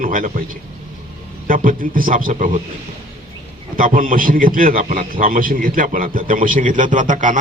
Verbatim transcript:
व्हायला पाहिजे, त्या पद्धतीने ती साफसफाई होत नाही. आता आपण मशीन घेतली आपण आता मशीन घेतली आपण आता त्या मशीन घेतल्या तर आता काना